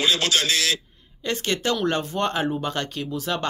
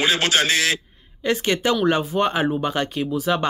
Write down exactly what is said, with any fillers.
Est-ce que tant ou la voix à l'obaka ke boza